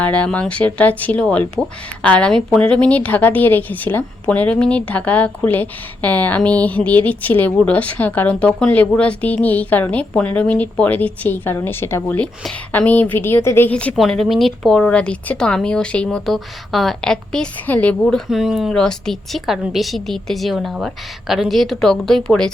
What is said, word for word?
আর মাংসটা ছিল অল্প, আর আমি পনেরো মিনিট ঢাকা দিয়ে রেখেছিলাম। পনেরো মিনিট ঢাকা খুলে আমি দিয়ে দিচ্ছি লেবুর রস, কারণ তখন লেবুর রস দিইনি এই কারণে, পনেরো মিনিট পরে দিচ্ছি এই কারণে সেটা বলি। আমি ভিডিওতে দেখেছি পনেরো মিনিট পর ওরা দিচ্ছে, তো আমিও সেই মতো এক পিস লেবুর রস দিচ্ছি, কারণ বেশি দিতে যেও না আবার, কারণ যেহেতু টক দই পড়েছে